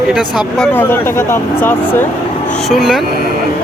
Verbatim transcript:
এটা ছাপ্পান্ন হাজার টাকা দাম চাচ্ছে, শুনলেন।